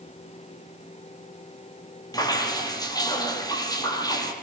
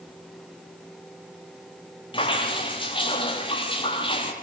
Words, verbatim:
(no speech)